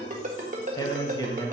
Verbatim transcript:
Seven is given